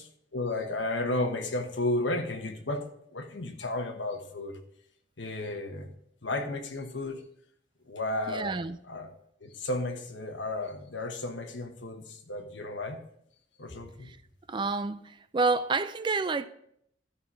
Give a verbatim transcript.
like I don't know, Mexican food. What can you what what can you tell me about food? Uh, like Mexican food, what Yeah. are it's some Mex are there are some Mexican foods that you don't like or something? Um, well, I think I like